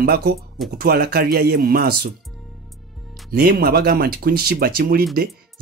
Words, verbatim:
mbako okutwala career ye mu maaso. Naye mwe abagamba nti Queen Sheba kimulidde